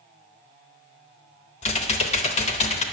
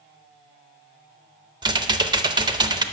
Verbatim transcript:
(no speech)